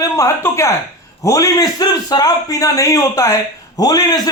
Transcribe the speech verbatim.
महत्व क्या है? होली में सिर्फ शराब पीना नहीं होता है, होली में